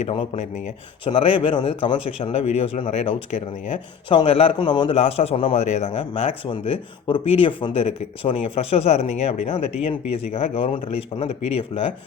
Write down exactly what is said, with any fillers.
Download பண்ணியிருந்தீங்க. So நிறைய பேர் வந்து கமெண்ட் செக்ஷனில் வீடியோஸில் நிறைய டவுட்ஸ் கேட்டிருந்தீங்க. ஸோ அவங்க எல்லாருக்கும் நம்ம வந்து லாஸ்ட்டாக சொன்ன மாதிரியே தாங்க மேக்ஸ் வந்து ஒரு பிடிஎஃப் வந்து இருக்குது. ஸோ நீங்கள் ஃப்ரெஷர்ஸாக இருந்தீங்க அப்படின்னா அந்த டிஎன்பிஎஸ்சிக்காக கவர்மெண்ட் ரிலீஸ் பண்ண அந்த பிடிஎஃபில்